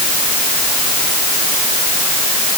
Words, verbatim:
(no speech)